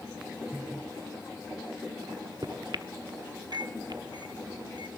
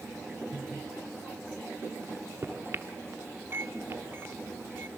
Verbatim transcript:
(no speech)